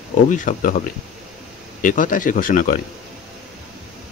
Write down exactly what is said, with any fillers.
অভিশপ্ত হবে, একথা সে ঘোষণা করে।